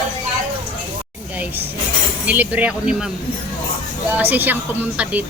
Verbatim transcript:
Guys, nilibre ako ni ma'am. Kasi siyang pumunta dito.